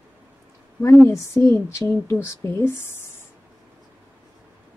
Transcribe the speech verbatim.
one S C in chain two space,